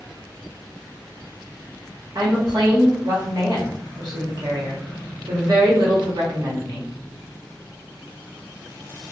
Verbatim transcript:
I'm a plain, rough man, pursued the carrier, with very little to recommend me.